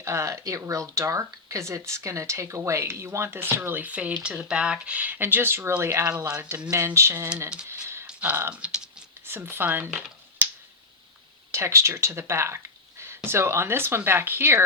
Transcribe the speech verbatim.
uh, it real dark because it's going to take away. You want this to really fade to the back and just really add a lot of dimension and um, some fun texture to the back. So on this one back here,